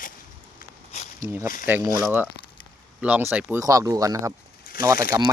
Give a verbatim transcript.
นี่ครับแตงโมเราก็ลองใส่ปุ๋ยคอกดูกันนะครับนวัตกรรม